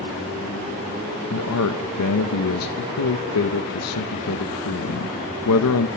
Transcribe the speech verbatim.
In art, vanity is a favorite but sympathetic feeling, whether on